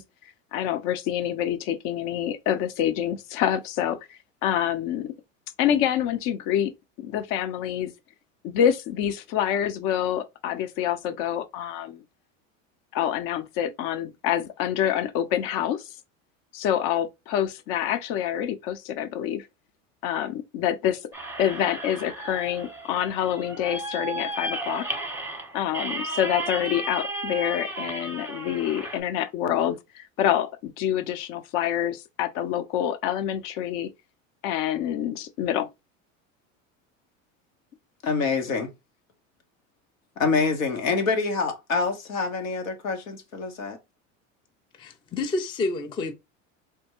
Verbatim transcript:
I don't foresee anybody taking any of the staging stuff. So, um, and again, once you greet the families, this, these flyers will obviously also go, um, I'll announce it on as under an open house. So I'll post that. Actually, I already posted, I believe, um, that this event is occurring on Halloween Day starting at five o'clock. Um, so that's already out there in the internet world, but I'll do additional flyers at the local elementary and middle. Amazing. Amazing. Anybody else have any other questions for Lizette? This is Sue in Cleveland.